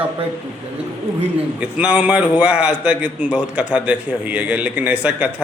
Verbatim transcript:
इतना उम्र हुआ है आज तक बहुत कथा देखे हुई है, लेकिन ऐसा कथा